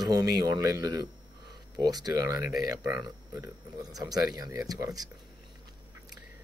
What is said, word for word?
Mathrubhumi ഓൺലൈനിലൊരു post കാണാനിടയായി. അപ്പോഴാണ് ഒരു നമുക്ക് സംസാരിക്കാമെന്ന് വിചാരിച്ച് കുറച്ച്